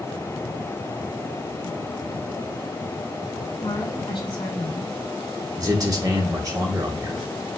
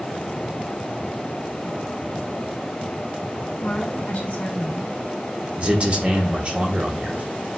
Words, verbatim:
Is it to stand much longer on the earth?